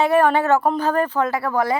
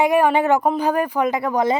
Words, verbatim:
জায়গায় অনেক রকম ভাবে ফলটাকে বলে।